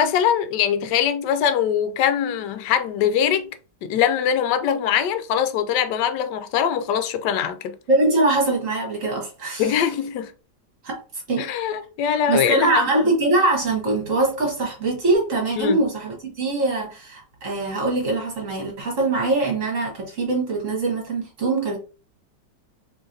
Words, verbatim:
مثلا يعني تخيلي انت مثلا وكم حد غيرك لم منهم مبلغ معين، خلاص هو طلع بمبلغ محترم وخلاص شكرا على كده. يا بنتي انا حصلت معايا قبل كده اصلا. بجد. يا لهوي بس ايه انا اللي عملت حصل؟ كده عشان كنت واثقه في صاحبتي تمام، امم. وصاحبتي دي آه هقول لك ايه اللي حصل معايا. اللي حصل معايا ان انا كانت في بنت بتنزل مثلا هدوم، كانت